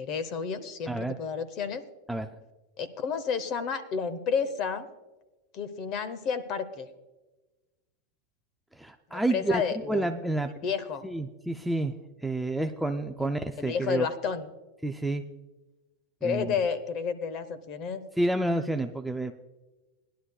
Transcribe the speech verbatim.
Es obvio, A siempre te ver, puedo dar opciones. a ver. Eh, ¿cómo se llama la empresa que financia el parque? La Ay, empresa la de- tengo en la, del, en la- del viejo, Sí, sí, sí. eh, es con, con del S, viejo del creo. bastón. Sí, sí. ¿Querés que Eh, te, querés que te dé las opciones? sí, dame las opciones, porque me-